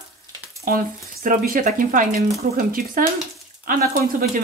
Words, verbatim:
On zrobi się takim fajnym, kruchym chipsem, a na końcu będziemy